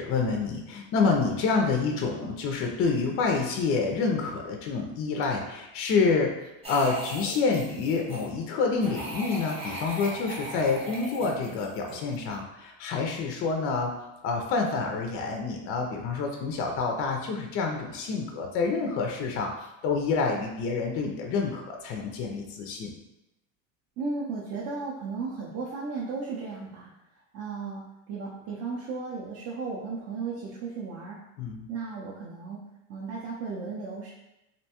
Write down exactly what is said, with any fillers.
问问你，那么你这样的一种就是对于外界认可的这种依赖，是呃局限于某一特定领域呢？比方说就是在工作这个表现上，还是说呢？呃，泛泛而言，你呢，比方说从小到大就是这样一种性格，在任何事上都依赖于别人对你的认可，才能建立自信。嗯，我觉得可能很多方面都是这样吧。呃，比方比方说，有的时候我跟朋友一起出去玩儿，嗯那我可能嗯，大家会轮流